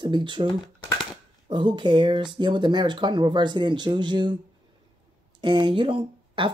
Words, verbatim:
to be true. But who cares? Yeah, with the marriage card in reverse, he didn't choose you. And you don't